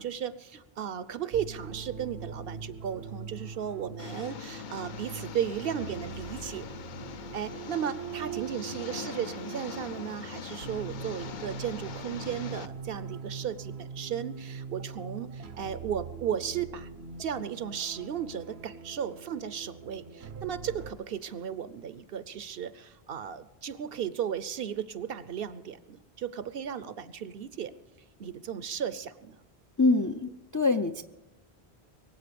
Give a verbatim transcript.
就是呃，可不可以尝试跟你的老板去沟通，就是说我们呃彼此对于亮点的理解，哎，那么它仅仅是一个视觉呈现上的呢，还是说我作为一个建筑空间的这样的一个设计本身，我从哎我我是把这样的一种使用者的感受放在首位，那么这个可不可以成为我们的一个其实呃几乎可以作为是一个主打的亮点呢？就可不可以让老板去理解你的这种设想呢？嗯，对你